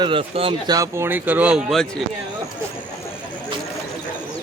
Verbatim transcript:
રસ્તામાં ચા પાણી કરવા ઊભા છે।